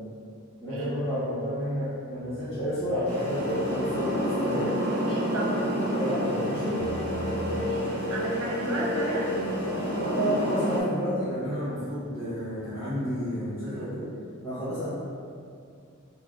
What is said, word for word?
Mejoró la ruta من من الزجاج سرعة التحرك مستمر. أكيد طبعًا. عندك حاجة دلوقتي طيب؟ آه خلاص هاعمل دلوقتي لإن أنا المفروض كان عندي مذاكرة وكده، فخلاص هاعمل.